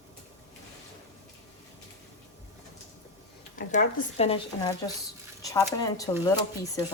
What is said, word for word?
I grabbed the spinach and I just chop it into little pieces.